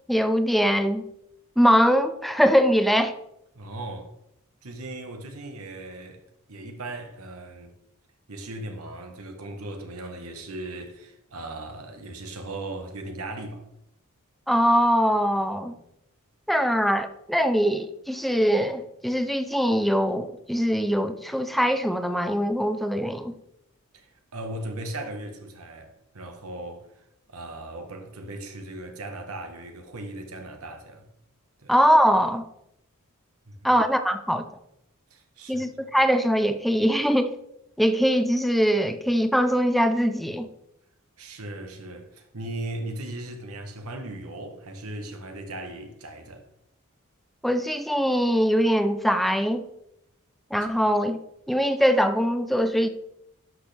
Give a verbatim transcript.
有点忙，你嘞？然后最近我最近也也一般，嗯、也是有点忙，这个工作怎么样的也是，呃，有些时候有点压力吧。哦，那那你就是就是最近有就是有出差什么的吗？因为工作的原因。呃，我准备下个月出差，然后呃，我本准备去这个加拿大，有一个会议在加拿大，这样。对，哦哦，那蛮好的。其实是。出差的时候也可以也可以就是可以放松一下自己。是是，你你自己是怎么样？喜欢旅游，还是喜欢在家里宅着？我最近有点宅，然后因为在找工作，所以